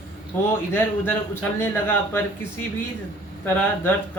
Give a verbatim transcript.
वो इधर उधर उछलने लगा, पर किसी भी तरह दर्द